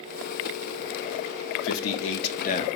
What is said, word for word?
fifty-eight down.